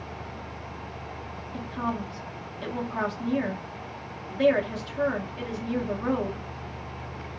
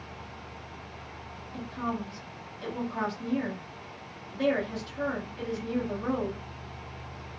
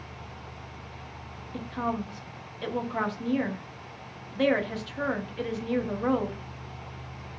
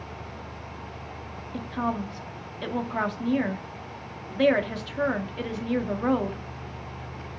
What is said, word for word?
It comes. It will cross near. There it has turned. It is near the road.